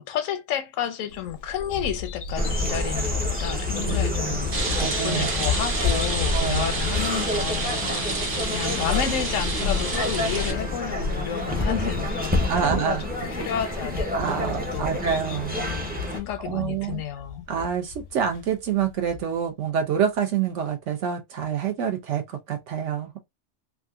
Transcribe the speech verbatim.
터질 때까지 좀 큰일이 있을 때까지 기다리는 것보다 평소에 좀 오픈을 더 하고 대화를 하는 거 그냥 마음에 들지 않더라도 서로 이해를 해 보려고 노력은 하는 태도가 아아. 좀 필요하지 않을까 아 맞아요. 생각이 많이 어. 드네요. 아 쉽지 않겠지만 그래도 뭔가 노력하시는 것 같아서 잘 해결이 될 것 같아요.